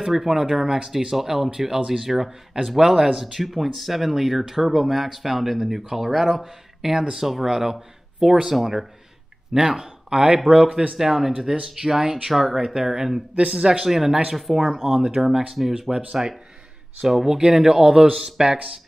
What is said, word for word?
three point oh Duramax diesel L M two L Z zero, as well as a two point seven liter Turbo Max found in the new Colorado and the Silverado four-cylinder. Now, I broke this down into this giant chart right there, and this is actually in a nicer form on the Duramax News website. So we'll get into all those specs